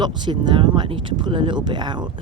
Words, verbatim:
Lots in there. I might need to pull a little bit out.